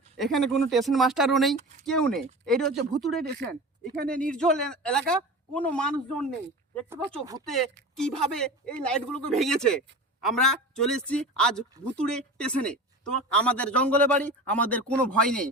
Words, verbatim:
এখানে কোনো স্টেশন মাস্টারও নেই, কেউ নেই। এটা হচ্ছে ভুতুড়ে স্টেশন। এখানে নির্জল এলাকা, কোনো মানুষজন নেই। দেখতে পাচ্ছ ভূতে কিভাবে এই লাইটগুলোকে ভেঙেছে। আমরা চলে এসেছি আজ ভুতুড়ে স্টেশনে। তো আমাদের জঙ্গলে বাড়ি, আমাদের কোনো ভয় নেই।